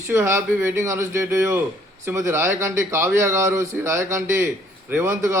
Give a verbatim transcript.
Wish you happy wedding announce date to you శ్రీమతి రాయకంటి కావ్య గారు, శ్రీ రాయకంటి రేవంత్ గారు.